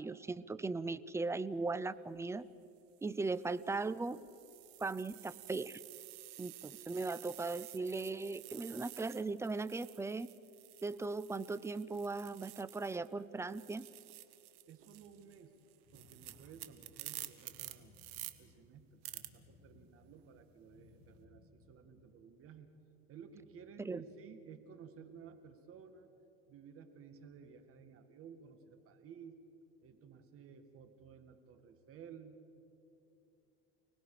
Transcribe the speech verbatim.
yo siento que no me queda igual la comida y si le falta algo, para mí está fea. Entonces me va a tocar decirle que me dé una clasecita, ven que después de todo, ¿cuánto tiempo va, va a estar por allá por Francia? Eso no un mes, porque no puede tampoco esperar el semestre, está por terminarlo para que lo deje perder así solamente por un viaje. Él lo que quiere Pero... en sí es conocer nuevas personas, vivir la experiencia de viajar en avión, conocer París, eh, tomarse fotos en la Torre Eiffel.